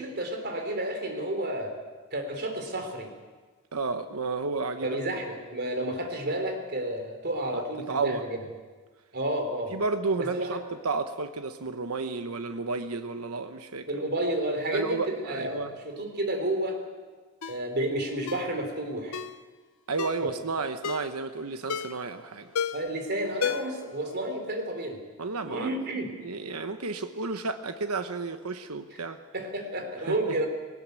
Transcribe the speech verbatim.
ده شط عجيبه يا اخي، ان هو كان شط صخري، اه ما هو عجيبه. فبيزحلق، ما لو ما خدتش بالك آه، تقع على طول تتزحلق تتعور. جدا. اه في اه برضه بس هناك شط بتاع اطفال كده اسمه الرميل ولا المبيض ولا لا مش فاكر. الموبايل والحاجات كانوا دي بقى بتبقى ايوه. شطوط كده جوه، آه، ب- مش مش بحر مفتوح. ايوه ايوه صناعي صناعي زي ما تقول لسان صناعي او حاجه. آه، لسان، اه لا، هو هو صناعي بتاعي طبيعي. والله ما اعرف. يعني ممكن يشقوا له شقه كده عشان يخش وبتاع. ممكن.